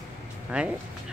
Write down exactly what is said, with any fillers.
Đấy.